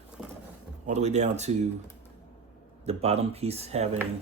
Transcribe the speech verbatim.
all the way down to the bottom piece having